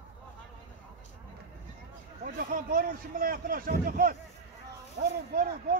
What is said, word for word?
Hocaxon, borur, kim bilan yaqinlash, Hojaxon. Borur, borur, borur.